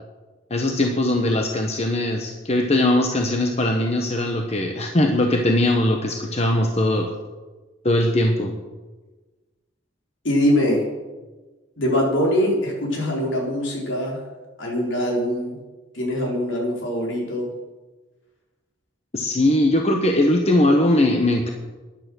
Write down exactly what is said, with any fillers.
A esos tiempos donde las canciones, que ahorita llamamos canciones para niños, eran lo que, lo que teníamos, lo que escuchábamos todo, todo el tiempo. Y dime, ¿de Bad Bunny escuchas alguna música, algún álbum? ¿Tienes algún álbum favorito? Sí, yo creo que el último álbum me, me